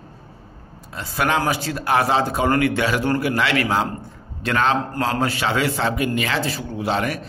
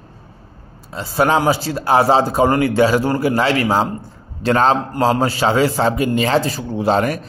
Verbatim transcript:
सना मस्जिद आज़ाद कॉलोनी देहरादून के नायब इमाम जनाब मोहम्मद शावेद साहब के निहायत शुक्रगुजार हैं